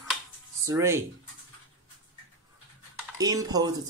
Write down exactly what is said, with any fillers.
Three. Import